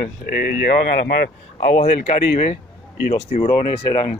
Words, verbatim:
Eh, llegaban a las aguas del Caribe y los tiburones eran